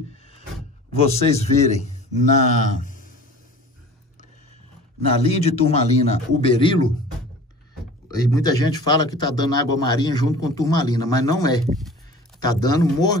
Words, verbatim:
vocês verem na, na linha de turmalina o berilo, e muita gente fala que tá dando água marinha junto com turmalina, mas não é. Tá dando